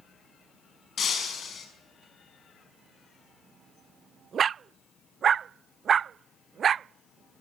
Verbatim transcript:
(no speech)